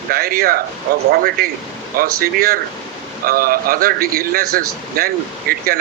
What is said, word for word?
diarrhea or vomiting or severe uh, other illnesses, then it can